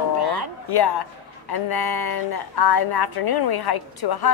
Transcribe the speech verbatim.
Bad. Yeah. And then uh, in the afternoon, we hiked to a hut.